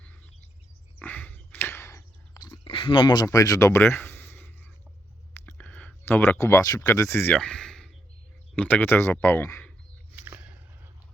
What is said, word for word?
no można powiedzieć, że dobry. Dobra, Kuba, szybka decyzja. Do tego też złapało.